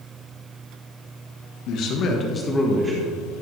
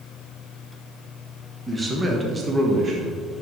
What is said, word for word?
You submit, it's the relation.